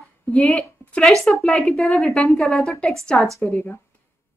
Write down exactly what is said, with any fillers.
ये fresh supply की तरह रिटर्न कर रहा है तो टैक्स चार्ज करेगा।